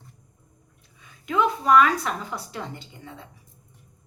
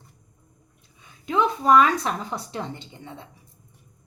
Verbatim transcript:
Two of wands ആണ് first വന്നിരിക്കുന്നത്.